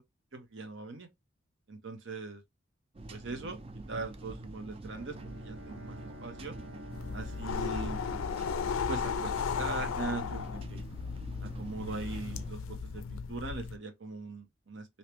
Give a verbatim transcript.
yo creo que ya no va a venir. Entonces, pues eso, quitar todos esos muebles grandes porque ya tengo más espacio. Así, pues saco las cajas, yo creo que acomodo ahí los botes de pintura, les daría como un, una especie